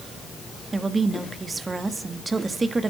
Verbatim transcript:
There will be no peace for us until the secret of